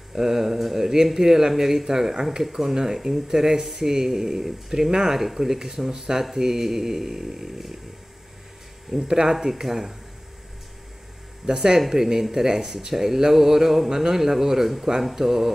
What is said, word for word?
eh, riempire la mia vita anche con interessi primari, quelli che sono stati in pratica da sempre i miei interessi, cioè il lavoro, ma non il lavoro in quanto